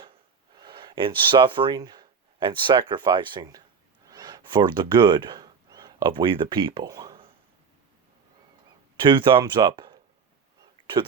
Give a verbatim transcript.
in suffering and sacrificing for the good of we the people. Two thumbs up to